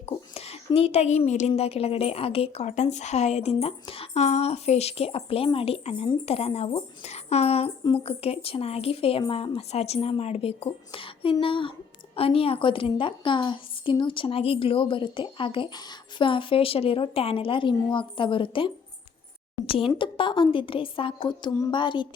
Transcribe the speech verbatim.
ನೀಟಾಗಿ ಮೇಲಿಂದ ಕೆಳಗಡೆ ಹಾಗೆ ಕಾಟನ್ ಸಹಾಯದಿಂದ ಫೇಸ್ಗೆ ಅಪ್ಲೈ ಮಾಡಿ ಅನಂತರ ನಾವು ಮುಖಕ್ಕೆ ಚೆನ್ನಾಗಿ ಫೇ ಮಸಾಜನ್ನ ಮಾಡಬೇಕು. ಇನ್ನು ಹನಿ ಹಾಕೋದ್ರಿಂದ ಸ್ಕಿನ್ನು ಚೆನ್ನಾಗಿ ಗ್ಲೋ ಬರುತ್ತೆ, ಹಾಗೆ ಫೇಶಲ್ಲಿರೋ ಟ್ಯಾನ್ ಎಲ್ಲ ರಿಮೂವ್ ಆಗ್ತಾ ಬರುತ್ತೆ. ಜೇನುತುಪ್ಪ ಒಂದಿದ್ರೆ ಸಾಕು, ತುಂಬ ರೀತಿ